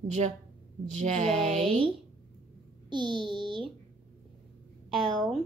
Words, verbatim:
J. J. E. L.